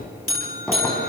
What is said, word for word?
(no speech)